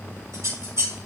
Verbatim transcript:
(no speech)